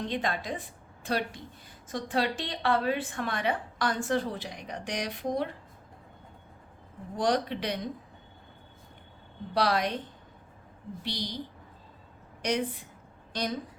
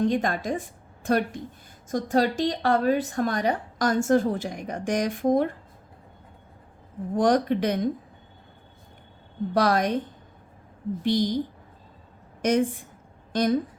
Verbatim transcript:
that is thirty. So thirty hours हमारा answer हो जाएगा. Therefore work done by B is in